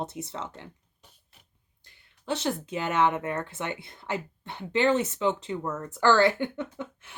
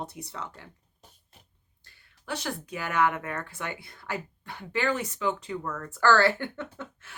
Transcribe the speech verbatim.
Maltese Falcon. Let's just get out of there because I, I barely spoke two words. All right.